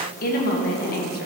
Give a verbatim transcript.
In a moment, an extra